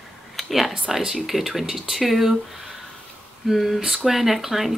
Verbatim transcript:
Yeah, size U K twenty-two. Mm, square neckline,